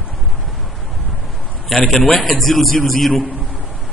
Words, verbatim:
يعني كان واحد زيرو زيرو زيرو